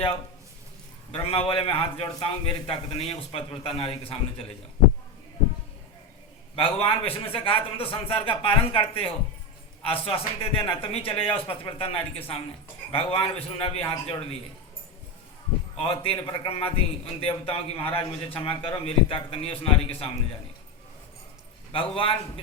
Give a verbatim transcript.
जाओ। ब्रह्मा बोले मैं हाथ जोड़ता हूँ, मेरी ताकत नहीं है उस पतिव्रता नारी के सामने चले जाओ। भगवान विष्णु से कहा तुम तो संसार का पालन करते हो, आश्वासन दे देना, तुम ही चले जाओ उस पतिव्रता नारी के सामने। भगवान विष्णु ने भी हाथ जोड़ लिए और तीन परिक्रमा दी उन देवताओं की, महाराज मुझे क्षमा करो, मेरी ताकत नहीं है उस नारी के सामने जाने। भगवान